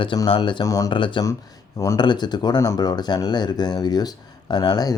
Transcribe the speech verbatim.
லட்சம் நாலு லட்சம் ஒன்றரை லட்சம் ஒன்றரை லட்சத்துக்கு கூட நம்மளோட சேனலில் இருக்குதுங்க வீடியோஸ். அதனால் இது